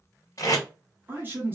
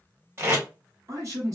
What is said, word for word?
I shouldn't